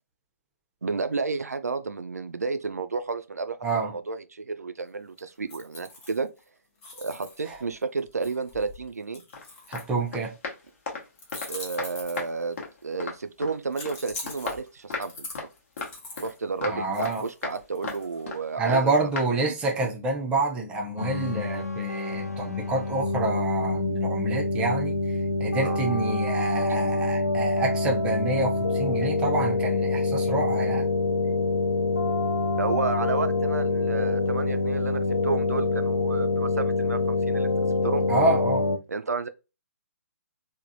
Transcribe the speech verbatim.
من قبل أي حاجة آه، ده من من بداية الموضوع خالص، من قبل حتى ما آه. الموضوع يتشهر ويتعمل له تسويق وإعلانات وكده، حطيت مش فاكر تقريبًا تلاتين جنيه. خدتهم كام؟ آآ سِبتهم تمانية وتلاتين وما عرفتش أسحبهم. رُحت للراجل بتاع آه. الكشك قعدت أقول له أنا عايز أسحب برضه لسه كسبان بعض الأموال بتطبيقات أخرى بالعملات يعني، قدرت آه. إني آآ أ أكسب مِيّة وخمسين جنيه طبعًا كان إحساس رائع يعني. هو على وقتنا التمانية جنيه اللي أنا كسبتهم دول كانوا بمثابة المِيّة وخمسين اللي أنت كسبتهم. آه، آه. لإن طبعًا زي